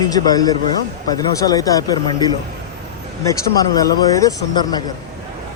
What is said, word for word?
నుంచి బయలుదేరిపోయాం. పది నిమిషాలు అయితే అయిపోయారు మండీలో. నెక్స్ట్ మనం వెళ్ళబోయేది సుందర్ నగర్.